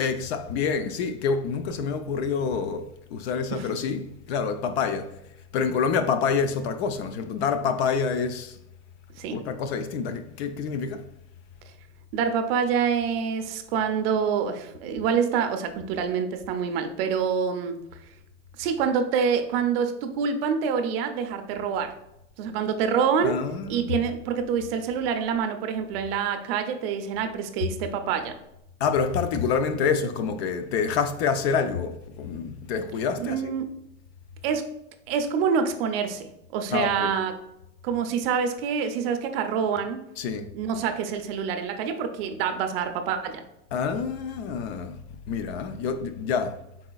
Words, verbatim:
Exa bien, sí, que nunca se me ha ocurrido usar esa, pero sí, claro, es papaya. Pero en Colombia papaya es otra cosa, ¿no es cierto? Dar papaya es sí. otra cosa distinta. ¿Qué, qué, qué significa? Dar papaya es cuando, igual está, o sea, culturalmente está muy mal, pero sí, cuando, te, cuando es tu culpa en teoría dejarte robar. O sea, cuando te roban ah. y tienen, porque tuviste el celular en la mano, por ejemplo, en la calle, te dicen, ay, pero es que diste papaya. Ah, pero es particularmente eso, es como que te dejaste hacer algo, te descuidaste así. Es, es como no exponerse, o sea, ah, okay. como si sabes que si sabes que acá roban, sí. no saques el celular en la calle porque da, vas a dar papaya. Ah, mira, yo ya,